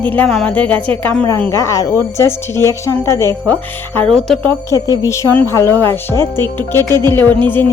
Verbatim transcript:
দিলাম আমাদের গাছের কামরাঙ্গা, আর ওর জাস্ট রিয়াকশনটা দেখো। আর ও তো টক খেতে ভীষণ ভালোবাসে, তো একটু কেটে দিলে ও নিজে